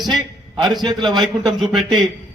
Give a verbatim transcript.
అరిచేతుల వైకుంఠం చూపెట్టి